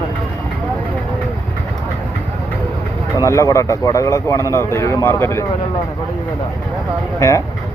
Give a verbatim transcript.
നല്ല കുട കേട്ടോ. കുടകളൊക്കെ വേണമെന്നുണ്ടോ ഈ മാർക്കറ്റിൽ? ഏ